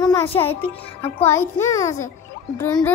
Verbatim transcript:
मासी आई थी, आपको आई थी ना यहाँ से।